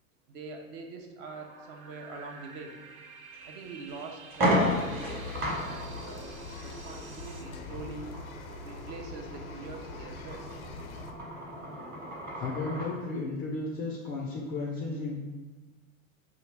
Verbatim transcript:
They they just are somewhere along the way. I think we lost that responsibility slowly replaces the curiosity as well. Adulthood introduces consequences in